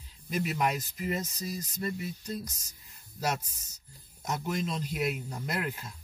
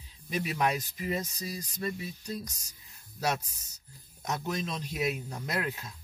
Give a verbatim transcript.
maybe my experiences, maybe things that are going on here in America.